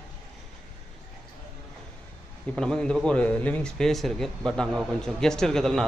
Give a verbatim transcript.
இப்போ நம்ம இந்த பக்கம் ஒரு லிவிங் ஸ்பேஸ் இருக்குது. பட் அங்கே கொஞ்சம் கெஸ்ட் இருக்கிறதால